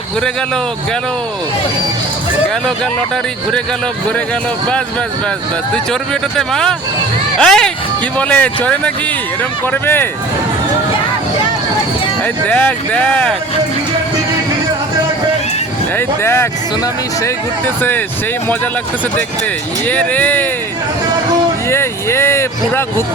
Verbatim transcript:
ঘুরে গেল গেল গেল গেল লটারি ঘুরে গেল ঘুরে গেল বাস বাস বাস বাস তুই চড়বি এটাতে মা এই কি বলে চড়ে নাকি এরকম করবে এই দেখ দেখ এই দেখ সুনামি সেই ঘুরতেছে সেই মজা লাগতেছে দেখতে ইয়ে রে ইয়ে ইয়ে পুরা